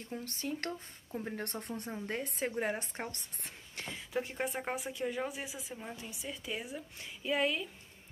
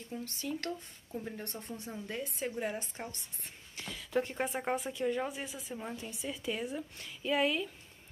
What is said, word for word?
Com um cinto, cumprindo a sua função de segurar as calças. Tô aqui com essa calça que eu já usei essa semana, tenho certeza. E aí,